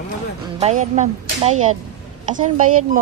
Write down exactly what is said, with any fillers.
Bayad, ma'am. Bayad. Asan bayad mo?